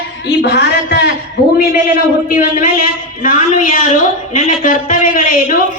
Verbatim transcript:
ಈ ಭಾರತ ಭೂಮಿ ಮೇಲೆ ನಾವು ಹುಟ್ಟಿವಂದ ಮೇಲೆ ನಾನು ಯಾರು, ನನ್ನ ಕರ್ತವ್ಯಗಳೇನು,